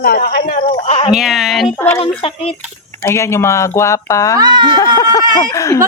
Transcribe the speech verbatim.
Yan. Walang sakit. Ayan yung mga gwapa.